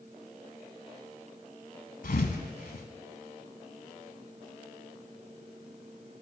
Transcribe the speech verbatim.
(no speech)